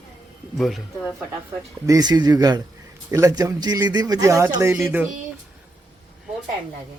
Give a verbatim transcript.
બોલો તો ફટાફટ દેશી જુગાડ. એટલે ચમચી લીધી પછી હાથ લઈ લીધો. બહુ ટાઈમ લાગે.